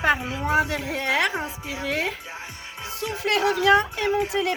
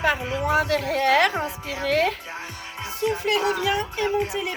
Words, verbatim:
Par loin derrière, inspirez. Soufflez, reviens et montez les